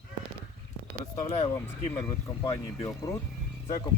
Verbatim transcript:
Представляю вам скіммер від компанії Біопрут. Це